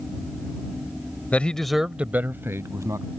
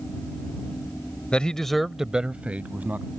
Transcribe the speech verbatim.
That he deserved a better fate was not